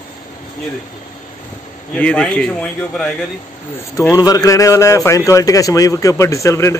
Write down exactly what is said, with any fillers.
ये देखिए, ये देखिए शमोई के ऊपर आएगा जी, स्टोन वर्क रहने वाला है, फाइन क्वालिटी का शमोई के ऊपर डिजिटल प्रिंट